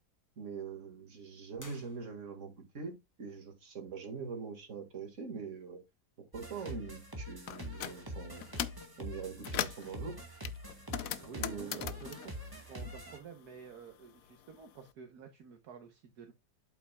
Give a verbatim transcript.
Mais euh, j'ai jamais, jamais, jamais vraiment goûté. Et je- ça m'a jamais vraiment aussi intéressé. Mais euh, pourquoi pas, hein, tu, enfin, on ira le goûter ensemble un jour. Oui, Et, oui, euh, absolument. Sans aucun problème. Mais euh, justement, parce que là, tu me parles aussi de l'Inde.